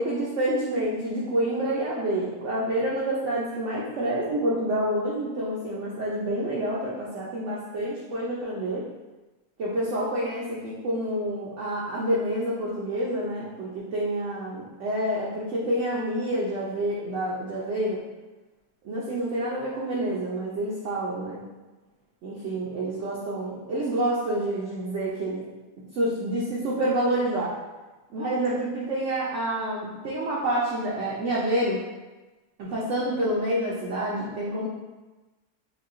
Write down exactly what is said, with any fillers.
distantemente de Coimbra e Aveiro. Aveiro é uma das cidades que mais cresce em Portugal hoje, então, assim, é uma cidade bem legal para passear, tem bastante coisa para ver, que o pessoal conhece aqui como a, a Veneza portuguesa, né? Porque tem a, é, porque tem a Ria de Aveiro, da, de Aveiro. Assim, não tem nada a ver com Veneza, mas eles falam, né? Enfim, eles gostam, eles gostam de, de dizer que de se supervalorizar. Mas é porque tem, a, a, tem uma parte é, em Aveiro, passando pelo meio da cidade, tem como